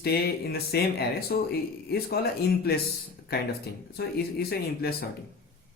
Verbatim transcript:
stay in the same array, so it's called an in place kind of thing. So it's, it's an in place sorting.